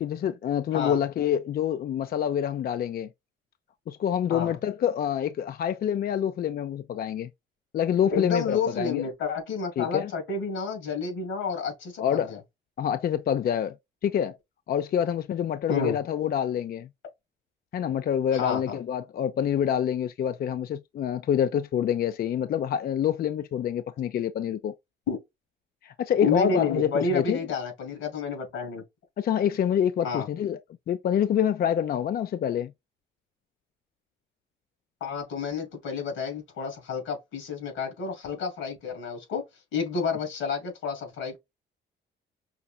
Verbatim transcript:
कि जैसे अ, तुमने बोला हाँ। कि जो मसाला वगैरह हम डालेंगे, उसको हम दो मिनट हाँ, तक अ, एक हाई फ्लेम में या लो फ्लेम में हम उसे पकाएंगे? हालांकि लो फ्लेम में एकदम प- लो फ्लेम पकाएंगे। में, ताकि ठीक मसाला है। सटे भी ना, जले भी ना, और अच्छे से और पक जाए। हाँ, अच्छे से पक जाए। ठीक है। और उसके बाद हम उसमें जो मटर वगैरह हम्म। था वो डाल देंगे, है ना? मटर वगैरह हाँ, डालने के हाँ। बाद और पनीर भी डाल देंगे। उसके बाद फिर हम उसे अ, थोड़ी देर तक छोड़ देंगे, ऐसे ही मतलब लो फ्लेम में छोड़ देंगे पकने के लिए पनीर को। अच्छा, एक नहीं, और नहीं, बात नहीं, नहीं, मुझे पनीर पूछनी अभी थी। नहीं डाला है, पनीर का तो मैंने बताया नहीं। अच्छा हाँ, एक सेकंड, मुझे एक बात पूछनी हाँ। थी। भाई, पनीर को भी हमें फ्राई करना होगा ना उससे पहले? हाँ, तो मैंने तो पहले बताया कि थोड़ा सा हल्का पीसेस में काट कर और हल्का फ्राई करना है उसको। एक दो बार बस चला के थोड़ा सा फ्राई